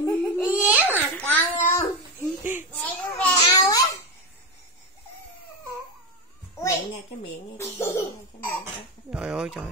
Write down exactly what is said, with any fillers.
Nếu mà con luôn. Mẹ con đau á. Ui. Nghe cái miệng nghe cái miệng nghe cái miệng. Trời ơi trời.